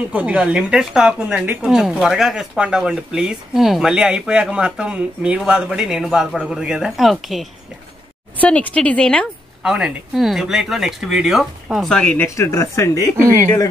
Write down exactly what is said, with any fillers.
కొద్దిగా limited stock ఉందండి, కొంచెం త్వరగా రెస్పాండ్ అవ్వండి ప్లీజ్. మళ్ళీ అయిపోయాక మాత్రం మీరు బాధపడి నేను బాధపడకూడదు కదా. ఓకే, సో నెక్స్ట్ డిజైన్ అవునండి ట్యూబ్లైట్ లో next video sorry next dress అండి వీడియోలో